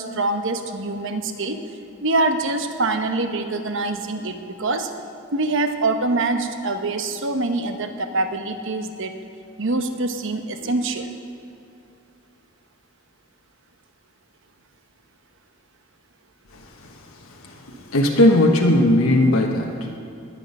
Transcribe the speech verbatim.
strongest human skill. We are just finally recognizing it because we have automated away so many other capabilities that used to seem essential. Explain what you mean by that.